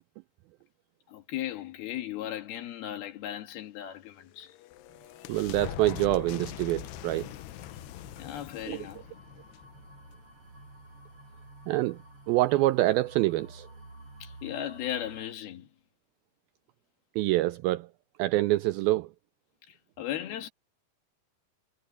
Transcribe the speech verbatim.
Okay, okay. You are again uh, like balancing the arguments. Well, that's my job in this debate, right? Yeah, fair enough. And what about the adoption events? Yeah, they are amazing. Yes, but attendance is low. Awareness